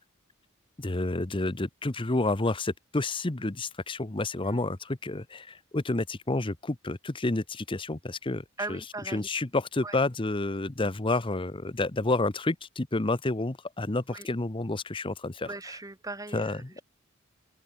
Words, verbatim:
De de de toujours avoir cette possible distraction. Moi, c'est vraiment un truc, heu, automatiquement, je coupe, heu, toutes les notifications parce que Ah je oui, s je ne pareil. supporte Ouais. pas de d'avoir, heu, d'a d'avoir un truc qui peut m'interrompre à n'importe Oui. quel moment dans ce que je suis en train de faire. Ouais, je suis pareil, heu, Ça